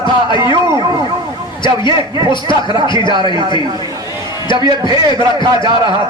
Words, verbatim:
था अय्यूब, जब ये पुस्तक रखी जा रही थी, जब ये भेद रखा जा रहा